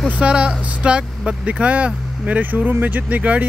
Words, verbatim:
कुछ सारा स्टॉक दिखाया। मेरे शोरूम में जितनी गाड़ी